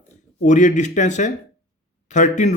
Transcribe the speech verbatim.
और ये डिस्टेंस है थर्टीन